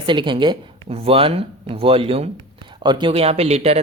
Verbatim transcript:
से लिखेंगे one volume, और क्योंकि यहाँ पे लीटर है